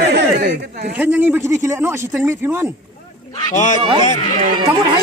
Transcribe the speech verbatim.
Kan yang ini begini gila no si tengmit pinuan. Oh, kamu